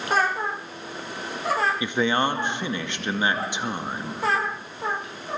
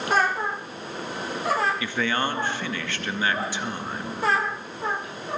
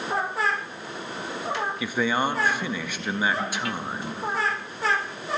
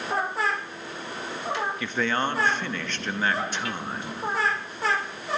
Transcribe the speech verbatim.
If they aren't finished in that time,